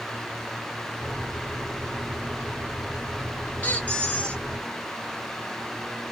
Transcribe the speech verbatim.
(no speech)